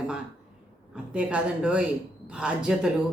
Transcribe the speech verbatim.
అంతేకాదండోయ్ బాధ్యతలు